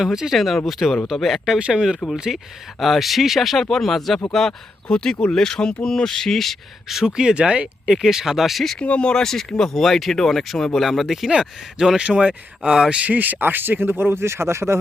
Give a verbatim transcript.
হচ্ছে সেটা কিন্তু আমরা বুঝতে পারবো। তবে একটা বিষয় আমি ওদেরকে বলছি, শীষ আসার পর মাজরা পোকা ক্ষতি করলে সম্পূর্ণ শীষ শুকিয়ে যায়, একে সাদা শীষ কিংবা মরা শীষ কিংবা হোয়াইট হেডও অনেক সময় বলে, আমরা দেখি না যে অনেক সময় শীষ আসছে কিন্তু পরবর্তীতে সাদা সাদা